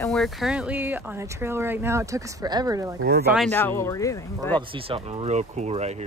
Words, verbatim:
And we're currently on a trail right now. It took us forever to like find out see, what we're doing. We're but... about to see something real cool right here.